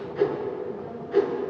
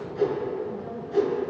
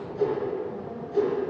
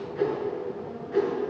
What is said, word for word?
(no speech)